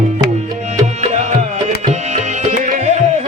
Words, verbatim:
प्यार से है